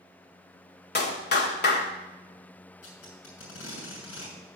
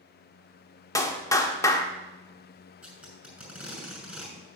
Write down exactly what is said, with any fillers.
(no speech)